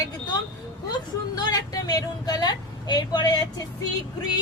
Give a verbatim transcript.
একদম খুব সুন্দর একটা মেরুন কালার, এরপরে যাচ্ছে সি গ্রিন।